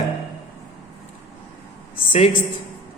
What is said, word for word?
Sixth